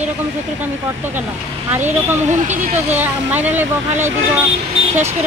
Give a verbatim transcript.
এরকম শত্রুতা আমি করতে গেলাম আর এরকম হুমকি দিত যে মাইরালে বখালাই দিব শেষ করে